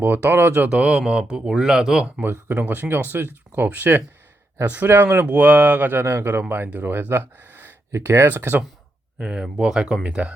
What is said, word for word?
뭐 떨어져도 뭐 올라도 뭐 그런 거 신경 쓸 거 없이 그냥 수량을 모아가자는 그런 마인드로 해서 계속 계속 예, 모아갈 겁니다.